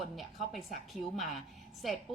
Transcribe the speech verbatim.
คนเนี่ยเข้าไปสักคิ้วมาเสร็จ